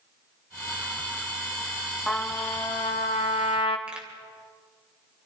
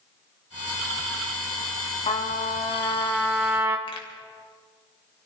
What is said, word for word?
(no speech)